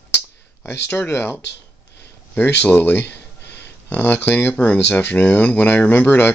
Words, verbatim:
I started out very slowly uh, cleaning up a room this afternoon. When I remembered I